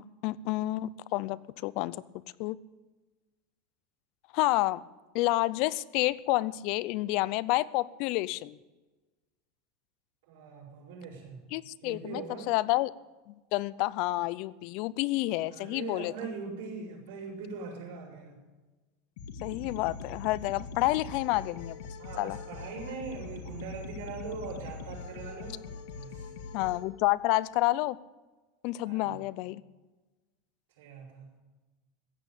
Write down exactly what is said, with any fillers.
Mm-mm. कौन सा पूछूं कौन सा पूछूं हाँ, लार्जेस्ट स्टेट कौन सी है इंडिया में बाय पॉपुलेशन? किस स्टेट में सबसे ज्यादा जनता? हाँ, यूपी। यूपी ही है, सही अरे बोले अपना तुम। यूपी, अपना यूपी तो हर जगह आ गया है। सही बात है, हर जगह पढ़ाई लिखाई में आगे नहीं है बस हाँ साला। बस पढ़ाई में वही गुंडागर्दी करा लो और जात पात करवा लो। बस। हाँ, वो जाट राज करा लो, उन सब में आ हाँ गया भाई। सही बात है।